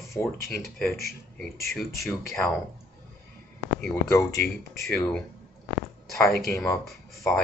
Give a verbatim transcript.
fourteenth pitch, a two two count. He would go deep to tie a game up five